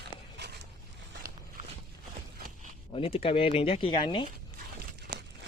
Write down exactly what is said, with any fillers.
Oh, ini tiga bearing dia kiri kanan.